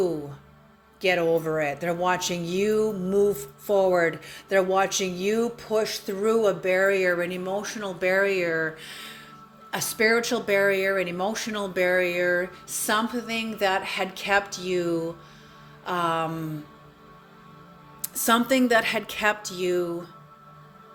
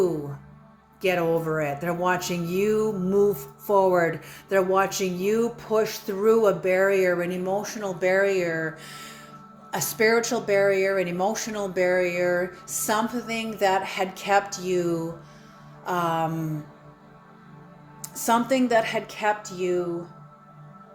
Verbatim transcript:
get over it. They're watching you move forward. They're watching you push through a barrier, an emotional barrier, a spiritual barrier, an emotional barrier, something that had kept you, um, something that had kept you